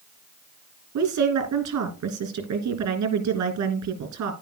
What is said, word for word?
We say let them talk, persisted Ricky, but I never did like letting people talk.